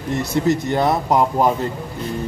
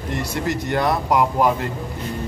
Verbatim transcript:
et C P T A par rapport avec